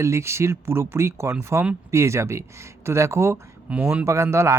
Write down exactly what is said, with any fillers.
League shield পুরোপুরি confirm পেয়ে যাবে। তো দেখো মোহনবাগান দল